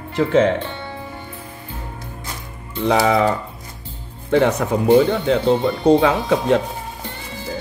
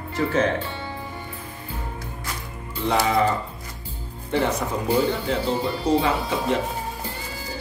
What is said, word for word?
Chưa kể là đây là sản phẩm mới nữa, đây là tôi vẫn cố gắng cập nhật